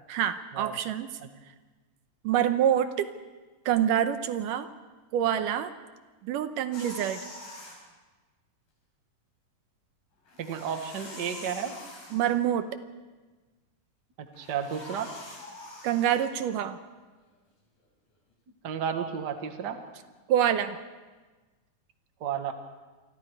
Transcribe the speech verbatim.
हाँ, options marmot, kangaroo चूहा, koala, blue tongue lizard. एक मिनट, ऑप्शन ए क्या है? मरमोट। अच्छा, दूसरा? कंगारू चूहा। कंगारू चूहा। तीसरा? कोआला। कोआला।